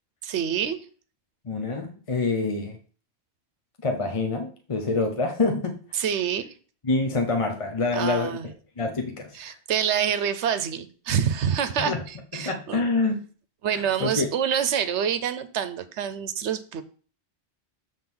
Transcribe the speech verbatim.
Sí, Una, eh, Cartagena, debe ser otra. sí. Y Santa Marta, la- la- Ah, las típicas. te la dejé re fácil. Bueno, Ok, vamos uno cero. Voy a ir anotando acá nuestros puntos.